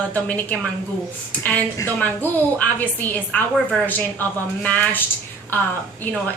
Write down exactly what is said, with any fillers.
Dominican mango. And the mango obviously is our version of a mashed, uh, you know,